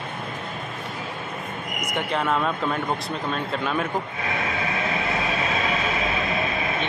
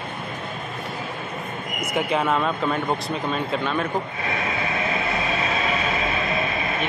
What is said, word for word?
इसका क्या नाम है आप कमेंट बॉक्स में कमेंट करना मेरे को।